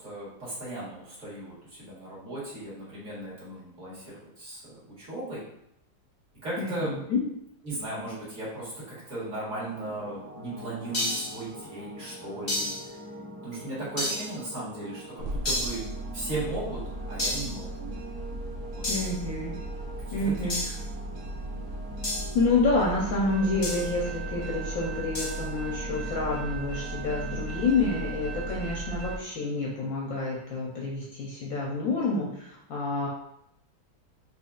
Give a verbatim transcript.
постоянно устаю вот у себя на работе, и одновременно это нужно балансировать с учебой. И как-то, не знаю, может быть, я просто как-то нормально не планирую свой день, что ли. Потому что у меня такое ощущение, на самом деле, что как будто бы все могут, а я не могу. Вот. Каких-то таких. Ну да, на самом деле, если ты при всем при этом еще сравниваешь себя с другими, это, конечно, вообще не помогает э, привести себя в норму. А,